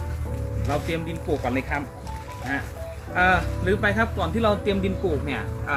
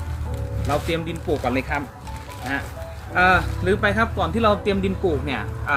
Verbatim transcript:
เราเตรียมดินปลูกก่อนเลยครับนะฮะลืมไปครับก่อนที่เราเตรียมดินปลูกเนี่ย